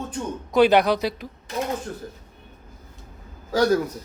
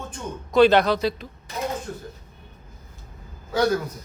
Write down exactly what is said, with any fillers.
প্রচুর। কই দেখাও তো একটু। অবশ্যই স্যার, এই দেখুন স্যার,